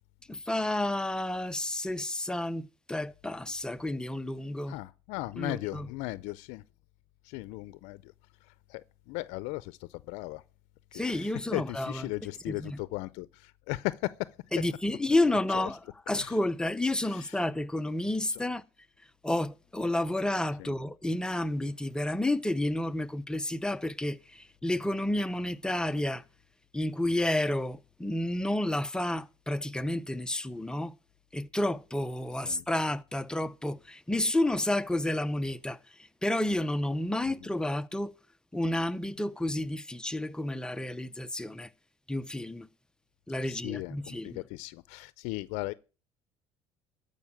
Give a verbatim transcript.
Fa sessanta e passa, quindi è un lungo. Ah, ah, Un medio, lungo. medio, sì. Sì, lungo, medio. Eh, beh, allora sei stata brava, perché Sì, io è sono brava. difficile Sì, sì, gestire sì. tutto quanto. È diffi- Io non ho, Certo. ascolta, io sono stata So- economista, ho, ho Sì, lavorato in ambiti veramente di enorme complessità perché l'economia monetaria in cui ero non la fa praticamente nessuno, è troppo sì. astratta, troppo... Nessuno sa cos'è la moneta, però io non ho mai Mm, trovato un ambito così difficile come la realizzazione di un film, la Sì, regia di è un film. complicatissimo. Sì, guarda,